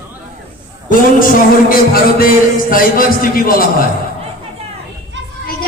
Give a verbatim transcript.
কোন শহরকে ভারতের সাইবার সিটি বলা হয়?